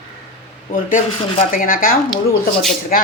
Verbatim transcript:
ஒரு table spoon பார்த்தீங்கன்னாக்கா முழு உளுத்தம்பருப்பு வச்சுருக்கேன்.